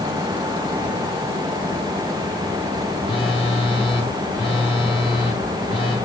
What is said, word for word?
(no speech)